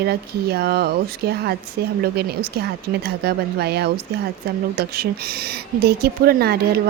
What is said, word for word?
मेरा किया, उसके हाथ से हम लोगों ने उसके हाथ में धागा बंधवाया, उसके हाथ से हम लोग दक्षिण दे के पूरा नारियल